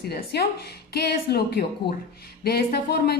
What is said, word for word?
oxidación, ¿qué es lo que ocurre? De esta forma,